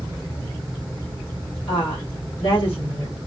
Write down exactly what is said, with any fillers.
Ah, that is another